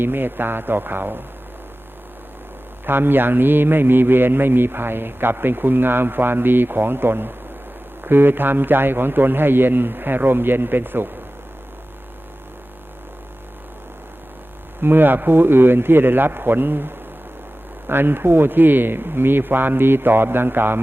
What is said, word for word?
มีเมตตาต่อเขาทำอย่างนี้ไม่มีเวรไม่มีภัยกลับเป็นคุณงามความดีของตนคือทำใจของตนให้เย็นให้ร่มเย็นเป็นสุขเมื่อผู้อื่นที่ได้รับผลอันผู้ที่มีความดีตอบดังกล่าว